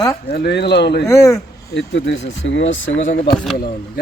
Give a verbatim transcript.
হ্যাঁ লই না লই এই তো দেশ সঙ্গে সঙ্গে বাসে গেলাম